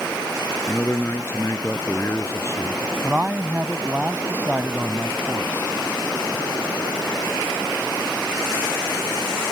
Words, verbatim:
Another night to make up the years of sleep. But I have at last decided on my course.